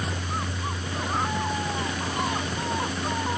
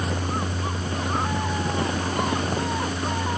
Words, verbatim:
(no speech)